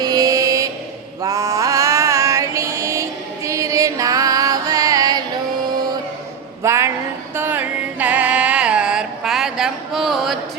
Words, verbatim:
வாழி திருநாவலூர் வண்தொண்டர் பதம் போற்றி